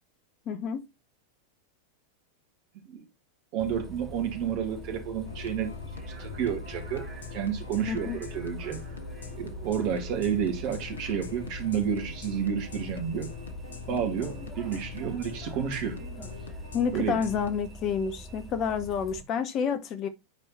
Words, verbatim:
Hı hı. on dört nu on iki numaralı telefonun şeyine takıyor jack'ı. Kendisi Hı konuşuyor hı. operatör önce. E, oradaysa, evdeyse aç şey yapıyor. Şununla görüş, sizi görüştüreceğim diyor. Bağlıyor, birleştiriyor. Onlar ikisi konuşuyor. Ne kadar Öyle. zahmetliymiş, ne kadar zormuş. Ben şeyi hatırlıyorum.